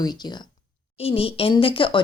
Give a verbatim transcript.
ഉപയോഗിക്കുക. ഇനി എന്തൊക്കെ